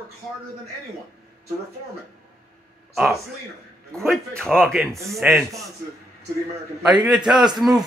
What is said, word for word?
work harder than anyone to reform it. So oh, it's leaner and quit talking sense. To the American people. Are you going to tell us to move